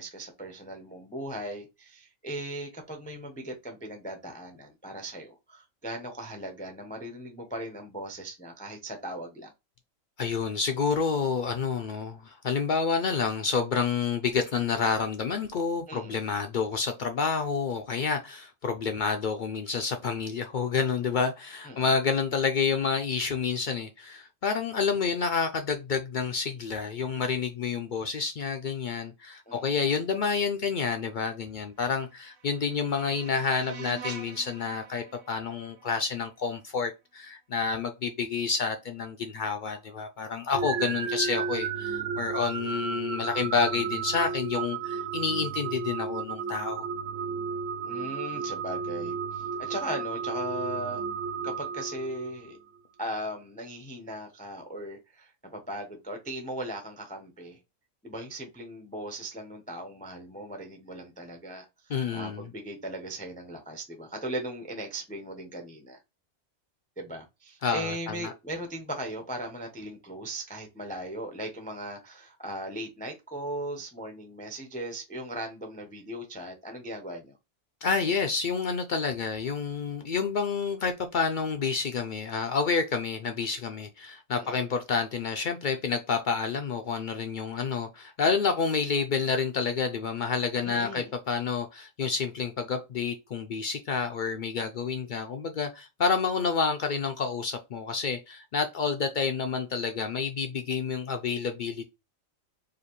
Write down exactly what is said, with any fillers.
ka sa personal mong buhay, eh, kapag may mabigat kang pinagdadaanan para sa'yo, gaano kahalaga na maririnig mo pa rin ang boses niya kahit sa tawag lang? Ayun, siguro ano 'no, halimbawa na lang sobrang bigat ng nararamdaman ko, Mm, problemado ako sa trabaho o kaya problemado ako minsan sa pamilya ko gano'n, 'di ba? mm, Mga gano'n talaga yung mga issue minsan, eh. Parang alam mo yun, nakakadagdag ng sigla yung marinig mo yung boses niya, ganyan. O kaya mm. yung damayan ka niya, 'di ba, ganyan. Parang yun din yung mga hinahanap natin minsan na kahit papaanong klase ng comfort na magbibigay sa atin ng ginhawa, 'di ba? Parang ako gano'n kasi ako, eh. More on malaking bagay din sa akin yung iniintindi din ako nung tao. Hmm, sabagay. At saka ano, tsaka kapag kasi, um, nanghihina ka or napapagod ka or tingin mo wala kang kakampi, 'di ba yung simpleng boses lang nung taong mahal mo marinig mo lang talaga, Mm, nakakapagbigay talaga sa'yo ng lakas, 'di ba? Katulad nung in-explain mo din kanina, 'di ba? oo, Eh, may tama. may routine ba kayo para manatiling close kahit malayo? Like yung mga, ah, late night calls, morning messages, yung random na video chat, anong ginagawa niyo? Ah, yes, yung ano talaga, yung yung bang kahit papaanong busy kami, ah, aware kami na busy kami. Mm, Napakaimportante na siyempre pinagpapaalam mo kung ano rin yung ano, lalo na kung may label na rin talaga, 'di ba? Mahalaga na kahit hmm. papaano yung simpleng pag-update kung busy ka or may gagawin ka. Kumbaga, para maunawaan ka rin ng kausap mo kasi not all the time naman talaga may maibibigay mo yung availability